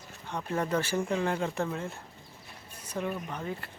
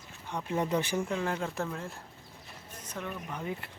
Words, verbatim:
आपल्याला दर्शन करण्याकरता मिळेल. सर्व भाविक